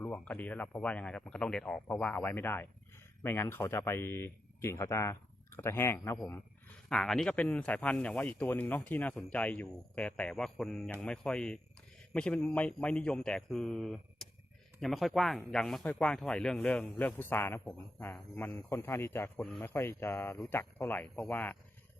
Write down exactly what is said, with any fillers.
ร่วงก็ดีแล้วล่ะเพราะว่ายังไงครับมันก็ต้องเด็ดออกเพราะว่าเอาไว้ไม่ได้ไม่งั้นเขาจะไปกิ่งเขาจะเขาจะแห้งนะผมอ่าอันนี้ก็เป็นสายพันธุ์อย่างว่าอีกตัวหนึ่งเนาะที่น่าสนใจอยู่แต่แต่ว่าคนยังไม่ค่อยไม่ใช่ไม่ไม่นิยมแต่คือยังไม่ค่อยกว้างยังไม่ค่อยกว้างเท่าไหร่เรื่องเรื่องเรื่องพุทรานะผมอ่ามันค่อนข้างที่จะคนไม่ค่อยจะรู้จักเท่าไหร่เพราะว่า